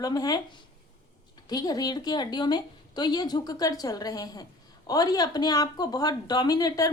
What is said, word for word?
problem है, ठीक है, रीढ़ की हड्डियों में, तो ये झुक कर चल रहे हैं और ये अपने आप को बहुत डोमिनेटर